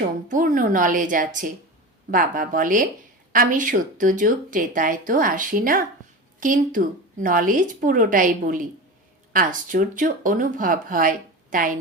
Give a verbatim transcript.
সম্পূর্ণ নলেজ আছে। বাবা বলেন, আমি সত্যযুগ ত্রেতায় তো আসি না, কিন্তু নলেজ পুরোটাই বলি। আশ্চর্য অনুভব হয়, তাই